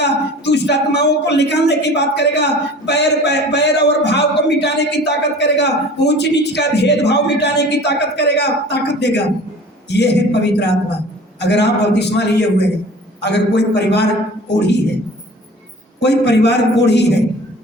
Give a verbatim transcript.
तू इष्ट आत्माओं को निकालने की बात करेगा, बैर बैर और भाव को मिटाने की ताकत करेगा, ऊंच नीच का भेदभाव मिटाने की ताकत करेगा, ताकत देगा। ये है पवित्र आत्मा। अगर आप बपतिस्मा लिए हुए हैं, अगर कोई परिवार कोढ़ी है, कोई परिवार कोढ़ी है,